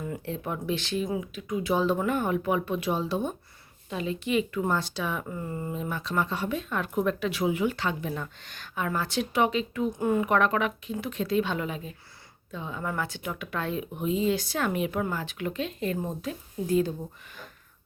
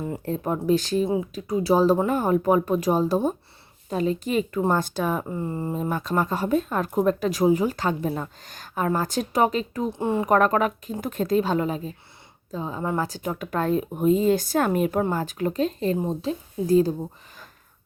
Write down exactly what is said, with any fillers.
এরপর বেশি একটু জল দেবো না, অল্প অল্প জল দেবো, তাহলে কি একটু মাছটা মাখা মাখা হবে আর খুব একটা ঝোল ঝোল থাকবে না। আর মাছের টক একটু কড়া কড়া কিন্তু খেতেই ভালো লাগে। তো আমার মাছের টকটা প্রায় হয়েই এসছে, আমি এরপর মাছগুলোকে এর মধ্যে দিয়ে দেবো।